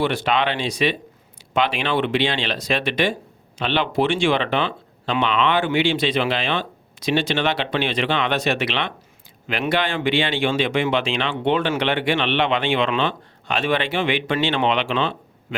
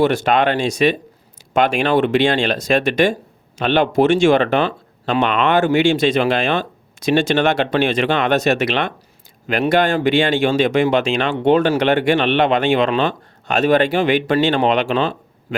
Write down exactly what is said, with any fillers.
ஒரு ஸ்டார் அனீஸு பார்த்திங்கன்னா ஒரு பிரியாணி இலை சேர்த்துட்டு நல்லா பொரிஞ்சு வரட்டும். நம்ம ஆறு மீடியம் சைஸ் வெங்காயம் சின்ன சின்னதாக கட் பண்ணி வச்சுருக்கோம், அதை சேர்த்துக்கலாம். வெங்காயம் பிரியாணிக்கு வந்து எப்போயும் பார்த்திங்கன்னா கோல்டன் கலருக்கு நல்லா வதங்கி வரணும், அது வரைக்கும் வெயிட் பண்ணி நம்ம வதக்கணும்.